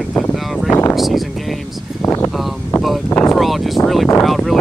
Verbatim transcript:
the amount of regular season games, um, but overall just really proud, really